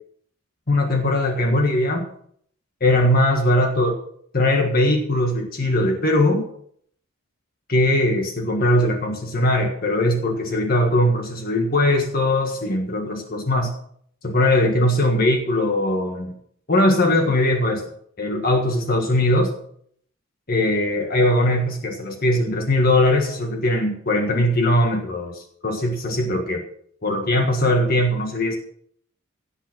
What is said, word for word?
una temporada que en Bolivia era más barato traer vehículos de Chile o de Perú que este, comprarlos de la concesionaria, pero es porque se evitaba todo un proceso de impuestos y entre otras cosas más. O sea, ponerle de que no sea un vehículo. Una vez estaba viendo con mi viejo esto, el autos de Estados Unidos, eh, hay vagonetas que hasta las pides en tres mil dólares, eso que tienen cuarenta mil kilómetros, cositas así, pero que por lo que ya han pasado el tiempo, no sé, diez